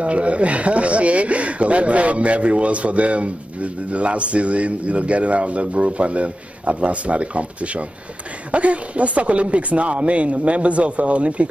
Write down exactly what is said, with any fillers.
Because um, Nevi was for them the, the last season, you know, getting out of the group and then advancing at the competition. Okay, let's talk Olympics now. I mean, members of uh, Olympic